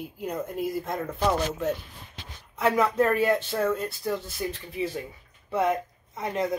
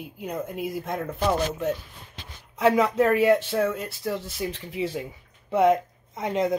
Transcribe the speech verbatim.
you know, an easy pattern to follow, but I'm not there yet, so it still just seems confusing. But I know that